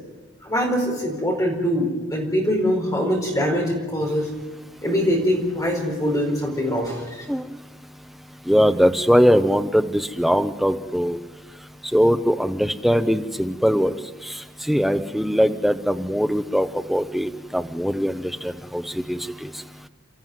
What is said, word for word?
Awareness is important too. When people know how much damage it causes, maybe they think twice before doing something wrong. Yeah, that's why I wanted this long talk, bro. So to understand in simple words. See, I feel like that the more we talk about it, the more we understand how serious it is.